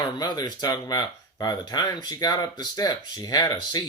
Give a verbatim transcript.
Our mother's talking about by the time she got up the steps, she had a seat.